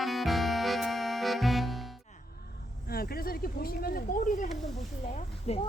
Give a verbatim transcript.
아, 그래서 이렇게 보시면 꼬리를 한번 보실래요? 네.